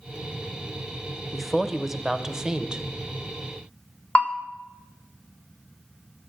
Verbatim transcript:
We thought he was about to faint.